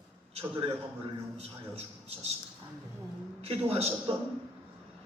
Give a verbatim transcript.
저들의 허물을 용서하여 주옵소서. 기도하셨던